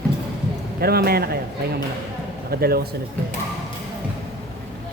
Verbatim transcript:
Pero mamaya na kayo, pahinga muna. Nakadalawang sunod ko.